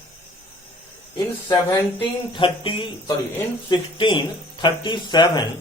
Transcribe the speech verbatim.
In seventeen thirty, sorry, in sixteen thirty-seven,